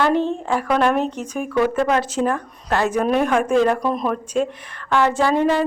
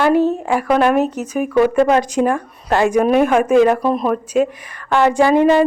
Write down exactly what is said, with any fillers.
জানি এখন আমি কিছুই করতে পারছি না, তাই জন্যই হয়তো এরকম হচ্ছে। আর জানি না